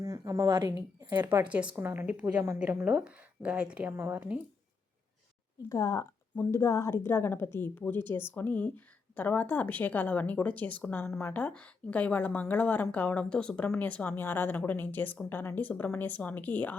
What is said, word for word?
అమ్మవారిని ఏర్పాటు చేసుకున్నానండి పూజా మందిరంలో, గాయత్రి అమ్మవారిని. ఇంకా ముందుగా హరిద్రా గణపతి పూజ చేసుకొని తర్వాత అభిషేకాలు అవన్నీ కూడా చేసుకున్నాను అనమాట. ఇంకా ఇవాళ మంగళవారం కావడంతో సుబ్రహ్మణ్య స్వామి ఆరాధన కూడా నేను చేసుకుంటానండి. సుబ్రహ్మణ్య స్వామికి